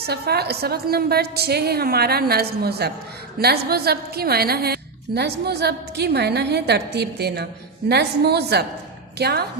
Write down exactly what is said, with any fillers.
सबक नंबर छः है हमारा नज़्म व ज़ब्त। नज़्म व ज़ब्त की मायना है नज़्म व ज़ब्त की मायना है तरतीब देना। नज़्म व ज़ब्त क्या